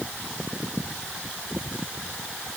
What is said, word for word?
(no speech)